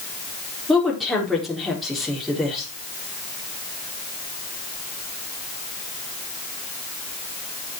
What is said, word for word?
What would Temperance and Hepsy say to this?